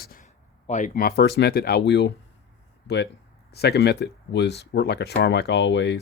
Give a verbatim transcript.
like my first method, I will, but second method was worked like a charm, like always.